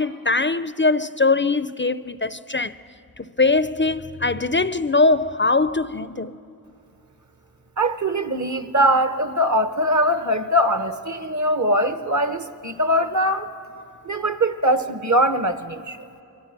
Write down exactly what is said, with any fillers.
At times, their stories gave me the strength to face things I didn't know how to handle. I truly believe that if the author ever heard the honesty in your voice while you speak about them, they would be touched beyond imagination.